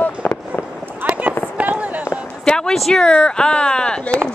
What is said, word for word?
I can smell it in them. That was your uh,